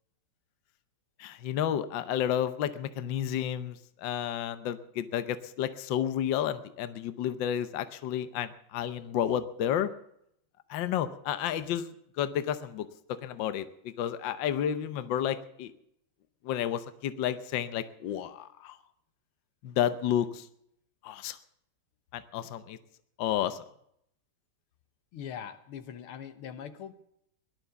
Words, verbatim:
you know, a, a lot of like mechanisms uh, that get, that gets like so real, and and you believe there is actually an alien robot there. I don't know. I, I just got the cousin books talking about it because I, I really remember like it, when I was a kid, like saying like, "Wow, that looks awesome," and awesome, it's awesome. Yeah, definitely. I mean, the Michael.